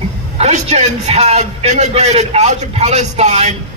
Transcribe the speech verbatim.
Christians have immigrated out of Palestine